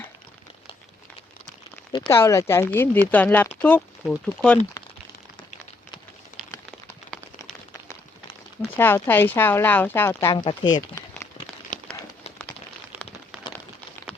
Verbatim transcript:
คือเก่าล่ะจ้ะยินดีต้อนรับทุกผู้ทุกคนชาวไทยชาวลาวชาวต่างประเทศ